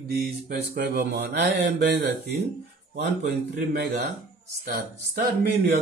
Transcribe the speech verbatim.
the prescribed amount. I am Benzathine one point three mega start. Start mean you are